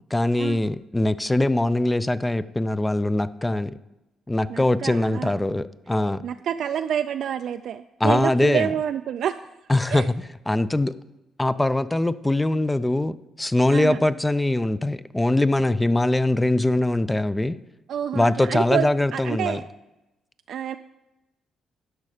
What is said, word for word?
కానీ ఆ! Next day morning లేచాక చెప్పినారు వాళ్ళు నక్క అని. నక్క నక్కా? వచ్చిందంట ఆ రోజు. ఆ! నక్క కళ్ళకి భయపడ్డావు అట్లయితే. ఆ! నేనింకా అదే. పులేమో అనుకున్నా. అంత దు ఆ పర్వతాల్లో పులి ఉండదు. స్నో ఆహా! లియోపార్డ్స్ అని ఉంటాయి. ఓన్లీ మన హిమాలయన్ రేంజ్‌లోనే ఉంటాయవి. ఓహో! అట్లా. వాటితో అది చాలా కొ ఆహ్, అంటే జాగ్రత్తగుండాలి. ఆహ్